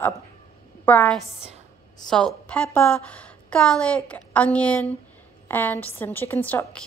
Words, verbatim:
a rice, salt, pepper, garlic, onion, and some chicken stock